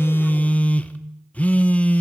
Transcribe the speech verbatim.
(no speech)